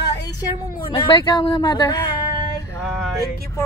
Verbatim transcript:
Uh, i-share mo muna. Mag-bye ka muna, mother. Bye. Bye. Thank you for